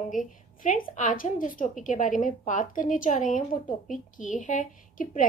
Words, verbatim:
होंगे। फ्रेंड्स, आज हम जिस टॉपिक के बारे में बात करने जा रहे हैं वो टॉपिक ये है कि